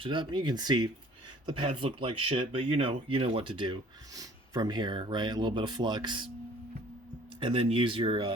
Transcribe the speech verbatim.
it up. You can see the pads look like shit, but you know, you know what to do from here, right? A little bit of flux, and then use your uh,